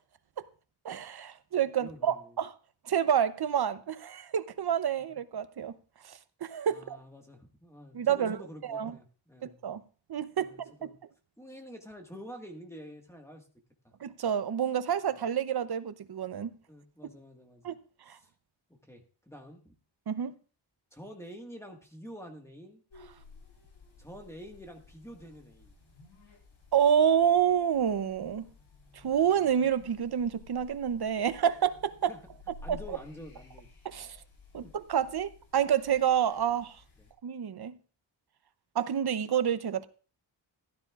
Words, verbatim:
저 약간 어 그러게요. 아 제발 그만 그만해 이럴 것 같아요. 아 맞아요. 아 둘 다 저도 저도 그럴 것 별로네요. 같아요. 예. 그쵸. 예 저도 꿍에 있는 게 차라리 조용하게 있는 게 차라리 나을 수도 있겠다. 그쵸. 뭔가 살살 달래기라도 해 보지 그거는. 응 맞아, 맞아, 맞아. 오케이. 그다음. 음흠. 전 애인이랑 비교하는 애인, 전 애인이랑 비교되는 애인. 오. 좋은 의미로 비교되면 좋긴 하겠는데 안 좋은, 안 좋은, 안 좋은. 어떡하지? 아 그러니까 제가 아 네. 고민이네. 아 근데 이거를 제가